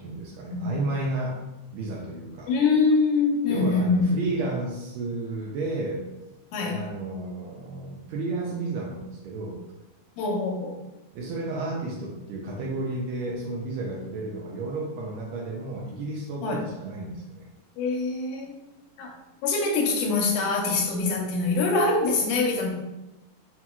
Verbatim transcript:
うですかね、曖昧なビザというか、うーん、ふん要はあのフふんふん。リーランスで、はい。あの、フリーランスビザなんですけど、ほうほうほう。で、それがアーティストっていうカテゴリーで、そのビザが取れるのはヨーロッパの中でもイギリスとドイツはしかないんですよね。い。へえ。あ、初めて聞きました、アーティストビザっていうの、色々あるんですね、ビザも。